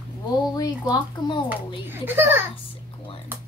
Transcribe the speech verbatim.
Wooly Guacamole, the classic one.